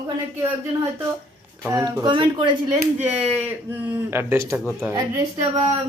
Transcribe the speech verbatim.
ওখানে কেউ একজন হয়তো কমেন্ট করেছিলেন যে অ্যাড্রেসটা কোথায়, অ্যাড্রেসটা বা